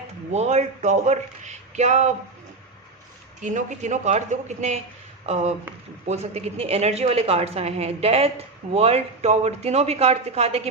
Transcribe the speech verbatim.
World tower, क्या तीनों की तीनों कार्ड्स देखो कितने आ, बोल सकते हैं कितनी एनर्जी वाले कार्ड्स आए हैं। डेथ, वर्ल्ड, टॉवर, तीनों भी कार्ड्स दिखाते हैं कि